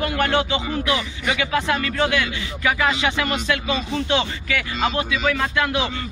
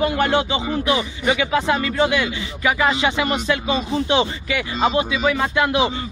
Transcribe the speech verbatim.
Pongo a los dos juntos. Lo que pasa, mi brother, que acá ya hacemos el conjunto, que a vos te voy matando.